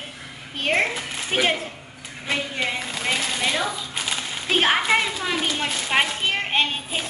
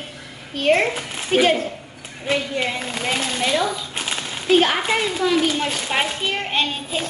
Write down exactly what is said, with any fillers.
here because right here and right in the middll. Piccata is going to be more spicier and it tastes